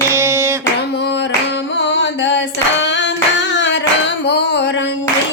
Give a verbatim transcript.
રમો રમો દશામાં રમો રંગી